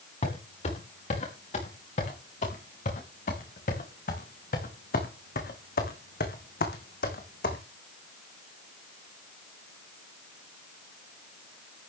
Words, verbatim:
(no speech)